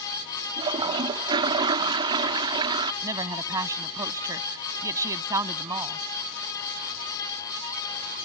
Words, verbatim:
Never had a passion approached her, yet she had sounded them all.